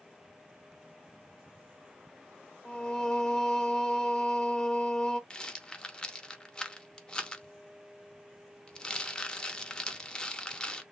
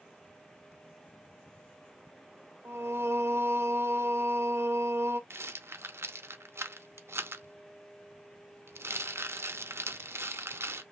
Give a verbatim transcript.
(no speech)